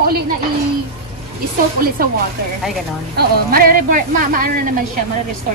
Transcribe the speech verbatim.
Uli na i- i-soak ulit sa water. Ay, ganon. Oo, ma-restore ma ma na naman siya, ma-restore